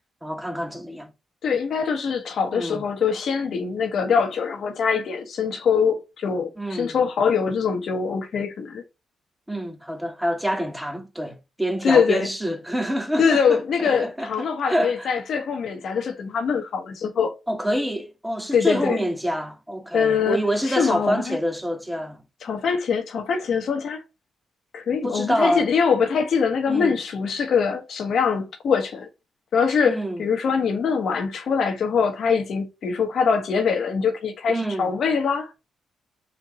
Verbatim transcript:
然后看看怎么样。对，应该就是炒的时嗯。候就先淋那个料酒，然后加一点生抽，就生抽、嗯。蚝油这种就 OK 可能。嗯，好的，还要加点糖，对，边调对对对。边试。对对对，那个糖的话可以在最后面加，就是等它焖好了之后。哦，可以，哦，是对对对。最后面加，OK，我以为呃，是在是吗？炒番茄我不太的时候加。炒番茄炒番茄的时候加？可以吗？我不知不太记得，道啊。因为我不太记得那个焖嗯。熟是个什么样的过程。主要是比嗯。如说你焖完出来之后，它已经比如说快到结尾了，你就可以开始调嗯。味啦？